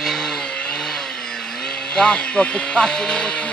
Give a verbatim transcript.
Gospel percussion.